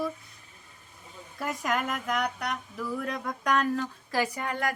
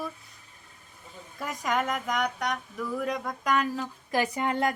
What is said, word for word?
कशाला जाता दूर भक्तांनो, कशाला